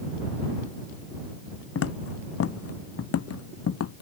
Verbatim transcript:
(no speech)